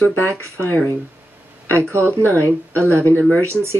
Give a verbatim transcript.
were backfiring. I called nine eleven emergency